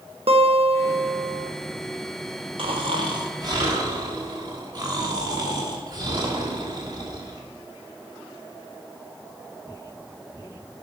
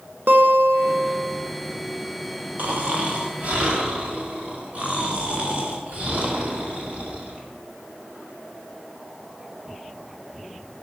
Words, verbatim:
(no speech)